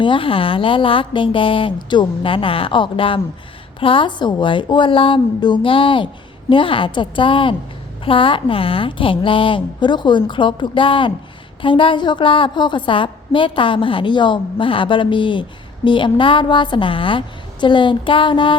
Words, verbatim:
เนื้อหาและลักษณ์แดงๆจุ่มหนาๆออกดำพระสวยอ้วนล่ำดูง่ายเนื้อหาจัดจ้านพระหนาแข็งแรงพุทธคุณครบทุกด้านทั้งด้านโชคลาภโภคทรัพย์เมตตามหานิยมมหาบารมีมีอำนาจวาสนาเจริญก้าวหน้า